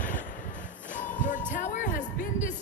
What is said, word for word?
Your tower has been destroyed.